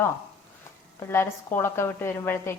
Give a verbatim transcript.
പിള്ളേർ സ്കൂളൊക്കെ വിട്ട് വരുമ്പോഴത്തേക്ക്